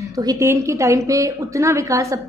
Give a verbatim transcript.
तो हितेन के टाइम पे उतना विकास अब